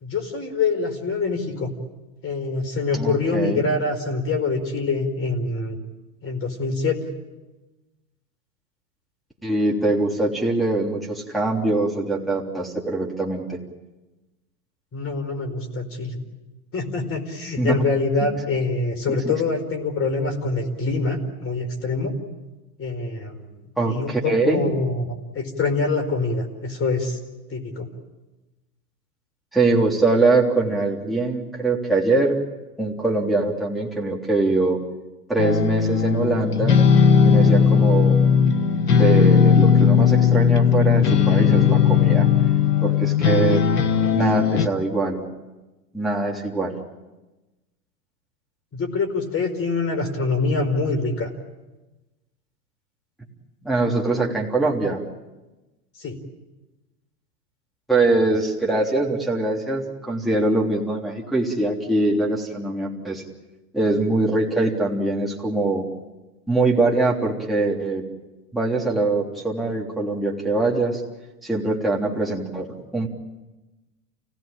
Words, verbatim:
Yo soy de la Ciudad de México. Eh, se me ocurrió Ok. migrar a Santiago de Chile en, en dos mil siete. ¿Y te gusta Chile? ¿Ves muchos cambios o ya te adaptaste perfectamente? No, no me gusta Chile. En No. realidad, eh, sobre todo ahí tengo problemas con el clima muy extremo eh, y Ok. un poco extrañar la comida. Eso es típico. Sí, justo hablaba con alguien, creo que ayer, un colombiano también que me dijo que vivió tres meses en Holanda y me decía como de lo que uno más extraña fuera de su país es la comida, porque es que nada te sabe igual, nada es igual. Yo creo que ustedes tienen una gastronomía muy rica. A nosotros acá en Colombia, Sí. pues gracias, muchas gracias, considero lo mismo de México y sí, aquí la gastronomía pues es muy rica y también es como muy variada porque vayas a la zona de Colombia que vayas, siempre te van a presentar un